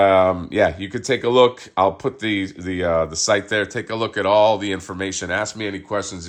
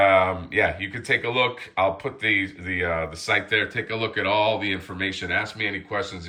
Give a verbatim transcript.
Um, yeah, you could take a look. I'll put the the uh, the site there. Take a look at all the information. Ask me any questions